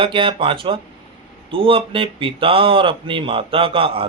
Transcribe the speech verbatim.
क्या है पांचवा, तू अपने पिता और अपनी माता का